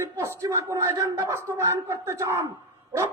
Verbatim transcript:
পশ্চিমা কোন এজেন্ডা বাস্তবায়ন করতে চান